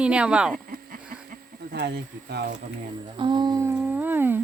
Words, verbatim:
นี่แนวเว้าถ่ายได้กี่เก่าก็แม่นแล้วโอ้ย